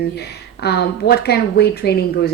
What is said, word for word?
Yeah. Um, what kind of weight training goes